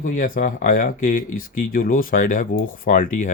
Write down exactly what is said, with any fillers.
कोई ऐसा आया कि इसकी जो लो साइड है वो फॉल्टी है।